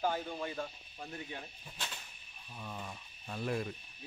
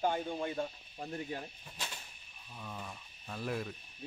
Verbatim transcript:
ആയുധവുമായി ഇതാ വന്നിരിക്കുകയാണ്. ആ നല്ല കയറ്.